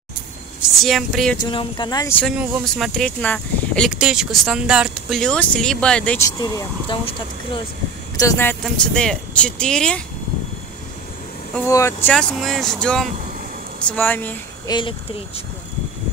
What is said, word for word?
Всем привет, вы на моем канале. Сегодня мы будем смотреть на электричку стандарт плюс, либо дэ четыре, потому что открылась, кто знает, эм цэ дэ четыре. Вот, сейчас мы ждем с вами электричку.